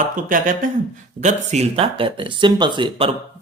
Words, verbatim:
आपको क्या कहते हैं? गतिशीलता कहते हैं। सिंपल से पर